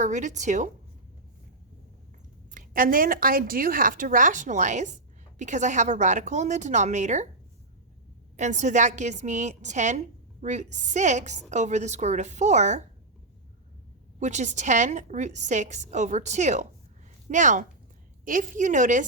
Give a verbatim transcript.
root of two. And then I do have to rationalize because I have a radical in the denominator. And so that gives me ten root six over the square root of four, which is ten root six over two. Now, if you notice